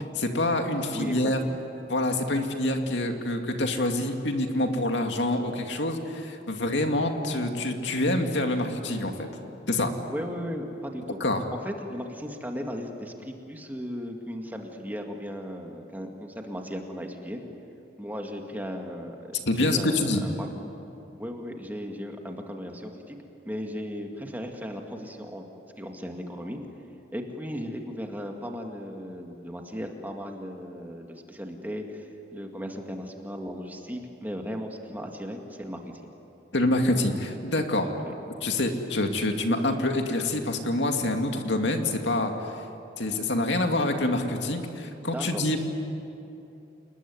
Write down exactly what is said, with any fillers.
C'est pas une Oui, bah, filière, voilà, c'est pas une filière que, que, que tu as choisie uniquement pour l'argent ou quelque chose. Vraiment, tu, tu, tu aimes faire le marketing en fait. C'est ça. oui, oui, oui, oui, pas du tout. D'accord. En fait, le marketing, c'est un état d'esprit plus euh, qu'une simple filière ou bien euh, qu'un- qu'une simple matière qu'on a étudiée. Moi, j'ai pris un, C'est j'ai bien eu ce que tu un, un dis. bac. Oui, oui, oui, j'ai j'ai eu un baccalauréat scientifique, mais j'ai préféré faire la transition en ce qui concerne l'économie. Et puis, j'ai découvert euh, pas mal euh, de matières, pas mal euh, de spécialités, le commerce international, la logistique, mais vraiment, ce qui m'a attiré, c'est le marketing. C'est le marketing. Oui, D'accord. Tu sais, tu, tu, tu m'as un peu éclairci parce que moi, c'est un autre domaine. C'est pas, c'est- ça n'a rien à voir avec le marketing. Quand tu d'accord. dis